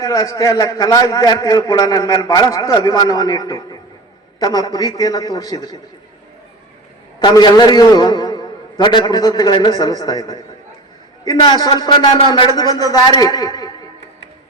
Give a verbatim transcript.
ಅಷ್ಟೇ ಅಲ್ಲ, ಕಲಾ ವಿದ್ಯಾರ್ಥಿಗಳು ಕೂಡ ನನ್ನ ಮೇಲೆ ಬಹಳಷ್ಟು ಅಭಿಮಾನವನ್ನು ಇಟ್ಟು ತಮ್ಮ ಪ್ರೀತಿಯನ್ನು ತೋರಿಸಿದ್ರು. ತಮಗೆಲ್ಲರಿಗೂ ದೊಡ್ಡ ಕೃತಜ್ಞತೆಗಳನ್ನು ಸಲ್ಲಿಸ್ತಾ ಇದ್ದಾರೆ. ಇನ್ನು ಸ್ವಲ್ಪ ನಾನು ನಡೆದು ಬಂದ ದಾರಿ